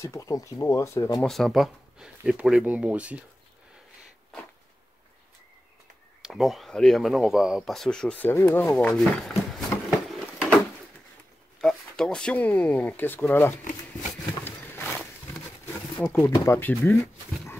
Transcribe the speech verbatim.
Merci pour ton petit mot, hein, c'est vraiment sympa. Et pour les bonbons aussi. Bon, allez, hein, maintenant on va passer aux choses sérieuses. Hein, on va enlever. Attention, qu'est-ce qu'on a là? Encore du papier bulle.